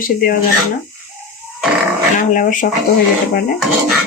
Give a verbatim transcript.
বেশি দেওয়া যাবে না, না হলে আবার শক্ত হয়ে যেতে পারে।